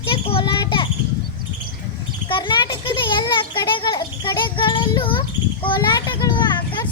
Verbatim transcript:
ಕೋಲಾಟ. ಕರ್ನಾಟಕದ ಎಲ್ಲ ಕಡೆಗಳ ಕಡೆಗಳಲ್ಲೂ ಕೋಲಾಟಗಳು ಆಕರ್ಷ